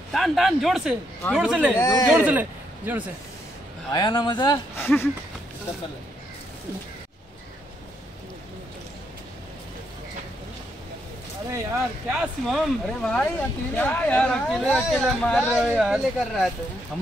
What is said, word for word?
टान टान जोर से जोर से ले जोर से ले जोर से आया ना मजा अरे यार क्या शिवम अरे भाई अकेले यार अकेले अकेले मार रहे हो यार कर रहा है तो